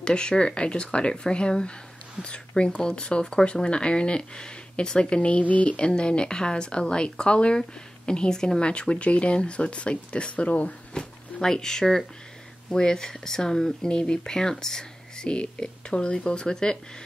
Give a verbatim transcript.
The shirt, I just got it for him. It's wrinkled, so of course I'm gonna iron it. It's like a navy, and then it has a light collar, and he's gonna match with Jaden, so it's like this little light shirt with some navy pants. See, it totally goes with it.